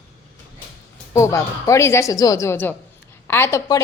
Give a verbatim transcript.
ઓ બાબુ પડી જશે. જો જો જો આ તો પડે.